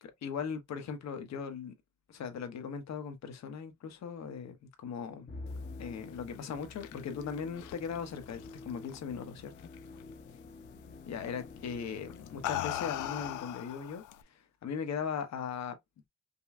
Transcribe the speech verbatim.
Cla- Igual, por ejemplo, yo, l- o sea, de lo que he comentado con personas incluso, eh, como eh, lo que pasa mucho, porque tú también te quedabas cerca, dijiste como quince minutos, ¿cierto? Ya, era que muchas veces, al menos en donde vivo yo, a mí me quedaba a